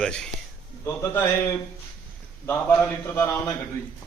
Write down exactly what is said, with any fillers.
ਦੁੱਧ ਤਾਂ ਇਹ ਦਸ ਬਾਰਾਂ ਲੀਟਰ ਦਾ ਆਰਾਮ ਨਾਲ ਕੱਢੂ ਜੀ।